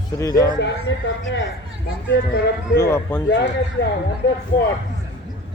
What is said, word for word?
શ્રી રામ જો આ પંચ